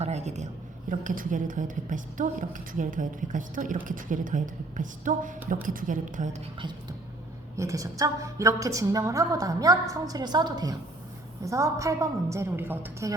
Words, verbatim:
알게 돼요. 이렇게 두 개를 더해도 백팔십 도, 이렇게 두 개를 더해도 백팔십 도, 이렇게 두 개를 더해도 백팔십 도, 이렇게 두 개를 더해도 백팔십 도. 이해되셨죠? 이렇게 증명을 하고 나면 성질을 써도 돼요. 그래서 팔 번 문제를 우리가 어떻게 해결